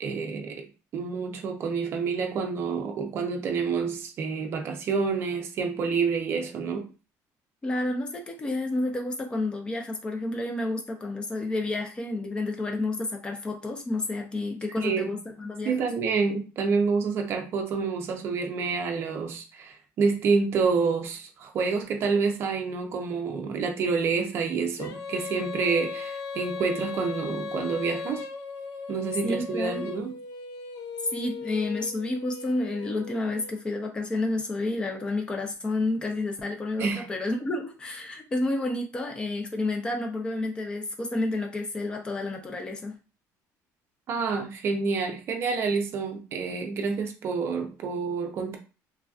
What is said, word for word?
eh, mucho con mi familia cuando, cuando tenemos eh, vacaciones, tiempo libre y eso, ¿no? Claro, no sé qué actividades no sé te gusta cuando viajas. Por ejemplo, a mí me gusta cuando estoy de viaje en diferentes lugares, me gusta sacar fotos. No sé a ti qué cosa te Sí, gusta cuando sí, viajas. también. También me gusta sacar fotos, me gusta subirme a los distintos juegos que tal vez hay, ¿no? Como la tirolesa y eso, que siempre encuentras cuando, cuando viajas. No sé si te has Sí, subido a claro. alguno. Sí, eh, me subí justo en el- la última vez que fui de vacaciones, me subí y la verdad mi corazón casi se sale por mi boca, pero es, es muy bonito eh, experimentar, ¿no? Porque obviamente ves justamente en lo que es selva toda la naturaleza. Ah, genial, genial, Alison. Eh, gracias por, por contar.